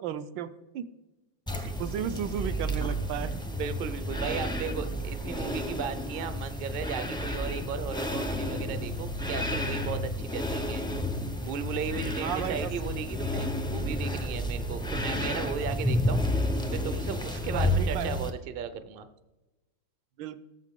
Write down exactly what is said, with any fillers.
और उसके उसी में सूसू भी करने लगता है। बिल्कुल बिल्कुल भाई, आपने इतनी मूवी की बात की, आप मन कर रहे हैं जाके कोई और एक और हॉरर कॉमेडी वगैरह देखो, कि आपकी मूवी बहुत अच्छी चल रही है। भूल भुलैया भी जो देखनी चाहिए वो देखी तुमने, वो भी देखनी है मेरे को, तो मैं मैं ना वो जाके देखता हूँ, फिर तुमसे उसके बारे में चर्चा बहुत अच्छी तरह करूँगा। बिल्कुल।